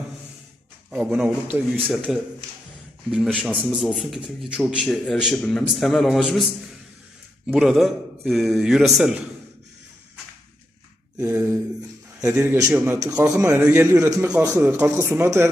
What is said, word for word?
abone olup da yükseltebilme şansımız olsun ki tabii ki çoğu kişiye erişebilmemiz. Temel amacımız burada e, yöresel e, hediyelik eşya kalkınma yani yerli üretime katkı, katkı sunmak da